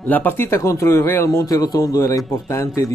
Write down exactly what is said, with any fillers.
La partita contro il Real Monterotondo era importante